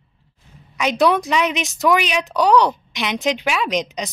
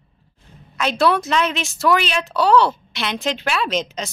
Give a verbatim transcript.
"I don't like this story at all," panted Rabbit as